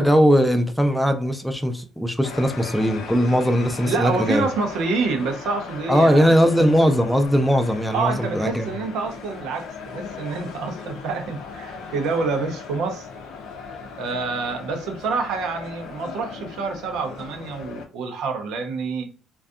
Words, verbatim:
جو انت فاهم، قاعد مش مش مش وسط ناس مصريين، كل معظم الناس الناس لا، اللي هناك هو في ناس اجانب. مصريين، بس اقصد ايه اه يعني يعني قصدي تحس ان انت، المعظم، قصدي المعظم يعني اه انت معظم بتحس ان الاماكن. انت اصلا بالعكس، تحس ان انت اصلا فعلا في دولة مش في مصر. آه بس بصراحة يعني ما تروحش في شهر سبعة وثمانية والحر، لأني